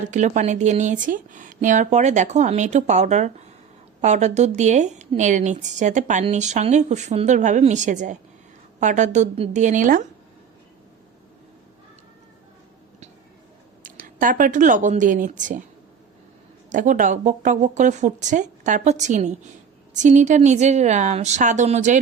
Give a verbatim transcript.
চার কিলো পানি দিয়ে নিয়েছি। নেওয়ার পরে দেখো আমি একটু পাউডার পাউডার দুধ দিয়ে নেড়ে নিচ্ছি যাতে পানির সঙ্গে খুব সুন্দরভাবে মিশে যায়। পাউডার দুধ দিয়ে নিলাম, তারপর একটু লবণ দিয়ে নিচ্ছে। দেখো টকবক টকবক করে ফুটছে। তারপর চিনি চিনিটা নিজের স্বাদ অনুযায়ী